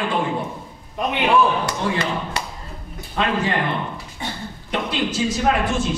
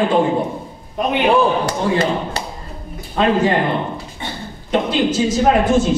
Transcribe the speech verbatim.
倒去无？倒去哦，倒去哦。啊，你听吼，决定真心啊来主持。